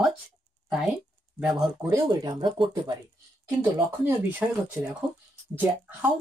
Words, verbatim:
মচ টাইম ব্যবহার করেও এটা আমরা করতে পারি। কিন্তু লক্ষণীয় বিষয় হচ্ছে দেখো যে হাউ